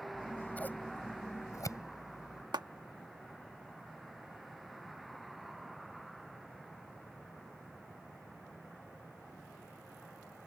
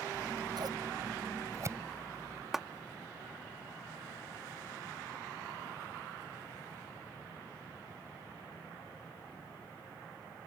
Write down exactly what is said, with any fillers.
(no speech)